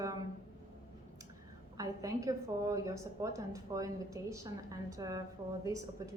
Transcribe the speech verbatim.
Um, I thank you for your support and for invitation and uh, for this opportunity.